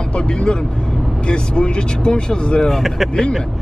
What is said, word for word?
Bilmiyorum. Test boyunca çıkmamışsınızdır herhalde. Değil mi?